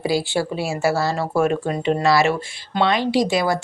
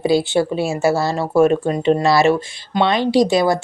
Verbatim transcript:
ప్రేక్షకులు ఎంతగానో కోరుకుంటున్నారు. మా ఇంటి దేవత